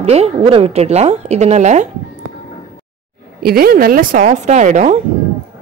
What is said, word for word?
அப்படியே ஊற விட்டுடலாம். இதனால இது நல்ல சாஃப்டா ஆயிடும்.